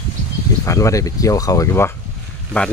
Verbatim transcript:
ฝันว่าได้ไปเกี่ยวเขาอยู่บ่บ้าน